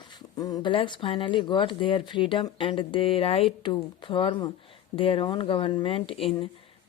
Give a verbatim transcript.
blacks finally got their freedom and the right to form their own government in